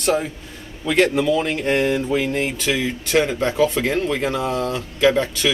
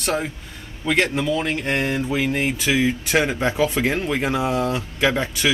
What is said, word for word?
So we get in the morning and we need to turn it back off again. We're going to go back to